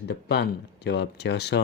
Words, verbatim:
depan, jawab Jason.